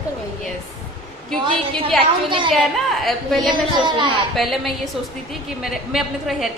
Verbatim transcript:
yes, क्योंकि क्योंकि actually क्या है ना, पहले मैं सोचती हाँ पहले मैं ये सोचती थी कि मेरे मैं अपने थोड़ा हेयर